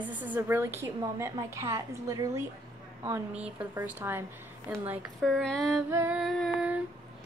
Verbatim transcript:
This is a really cute moment. My cat is literally on me for the first time in like forever.